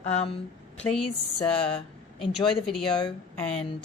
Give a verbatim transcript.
Um, please uh, enjoy the video and